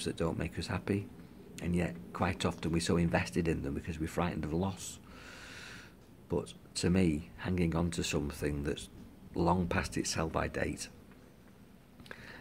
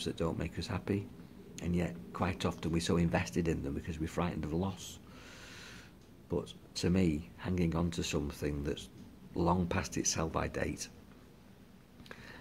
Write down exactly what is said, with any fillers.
that don't make us happy, and yet quite often we're so invested in them because we're frightened of loss. But to me, hanging on to something that's long past its sell-by date